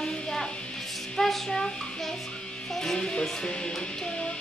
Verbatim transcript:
We got special. This, this,